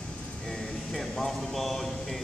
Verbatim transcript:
and you can't bounce the ball, you can't